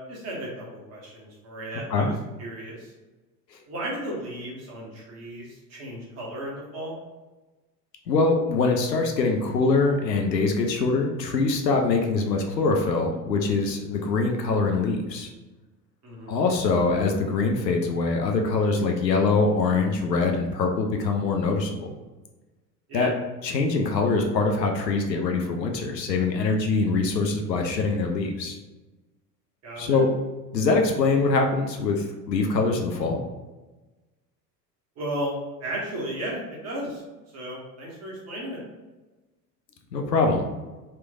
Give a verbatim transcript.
Just had a couple questions for you. I Okay. was curious, why do the leaves on trees change color in the fall? Well, when it starts getting cooler and days get shorter, trees stop making as much chlorophyll, which is the green color in leaves. Hmm. Also, as the green fades away, other colors like yellow, orange, red, and purple become more noticeable. Yeah. That change in color is part of how trees get ready for winter, saving energy and resources by shedding their leaves. Got it. So, does that explain what happens with leaf colors in the fall? Well, actually, yeah, it does. So thanks for explaining it. No problem.